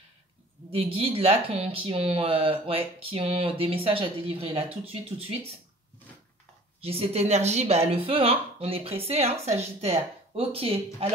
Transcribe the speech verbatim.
des guides là qui ont, qui ont, euh, ouais, qui ont des messages à délivrer là, tout de suite, tout de suite. J'ai cette énergie, bah, le feu, hein, on est pressé, hein, Sagittaire. Ok, alors.